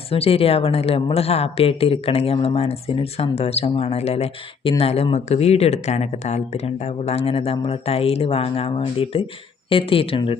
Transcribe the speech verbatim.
മനസ്സും ശരിയാവണമല്ലോ. നമ്മൾ ഹാപ്പി ആയിട്ട് ഇരിക്കണമെങ്കിൽ നമ്മളെ മനസ്സിനൊരു സന്തോഷം വേണമല്ലോ അല്ലേ. എന്നാലും നമുക്ക് വീഡിയോ എടുക്കാനൊക്കെ താല്പര്യം ഉണ്ടാവുള്ളൂ. അങ്ങനെ നമ്മൾ ടൈല് വാങ്ങാൻ വേണ്ടിയിട്ട് എത്തിയിട്ടുണ്ട്